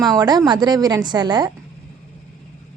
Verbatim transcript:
அம்மாவோட மதுரை வீரன் சிலை.